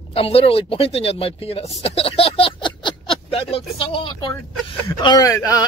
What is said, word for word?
I'm literally pointing at my penis. That looks so awkward. All right. Uh,